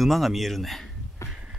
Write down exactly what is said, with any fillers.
馬が見えるね。